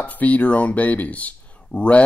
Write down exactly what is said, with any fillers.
feed her own babies. Red